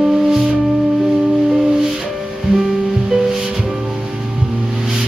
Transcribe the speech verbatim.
(no speech)